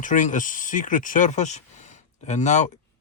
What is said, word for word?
entering a secret service, and now